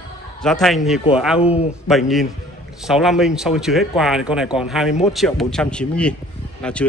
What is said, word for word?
Giá thành thì của a u bảy nghìn sáu mươi lăm inch sau khi trừ hết quà thì con này còn hai mươi mốt triệu bốn trăm chín mươi nghìn là trừ